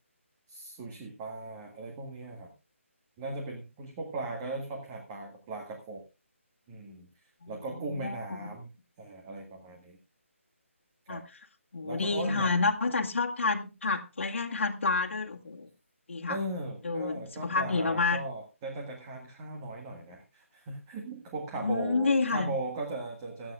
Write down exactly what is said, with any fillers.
ซูชิปลาอะไรพวกเนี้ยครับน่าจะเป็นพวกปลาก็ชอบทานปลากับปลากระพงอืมแล้วก็กุ้งแม่น้ำเอ่ออะไรประมาณนี้คค่ะรับโอ้โฮแล้วคุดีค่ะณอ้นเนี่ยนอกจากชอบทานผักและยังทานปลาด้วยโอ้โฮดีเออค่ะดูก็สุขภาพก็ปลาดีมากก็ๆแต่แต่แต่ทานข้าวน้อยหน่อยนะพวกคาร์โบอืมดีค่ะ คาร์โบก็จะจะจะ